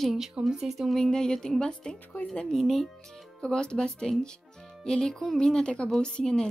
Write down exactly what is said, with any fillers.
Gente, como vocês estão vendo aí, eu tenho bastante coisa da Minnie, que eu gosto bastante. E ele combina até com a bolsinha, né?